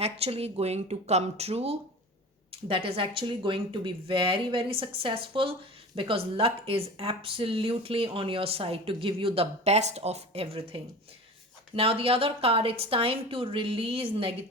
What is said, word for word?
actually going to come true. That is actually going to be very, very successful, because luck is absolutely on your side to give you the best of everything. Now the other card, it's time to release negative